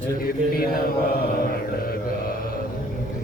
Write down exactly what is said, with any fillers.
చెక్కిన వాడగా